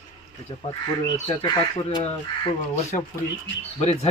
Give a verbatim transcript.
त्याच्या पाच पूर त्याच्या पाच पूर वर्षापूर्वी बरेच झाले.